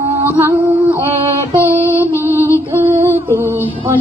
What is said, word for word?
行诶，北米各地。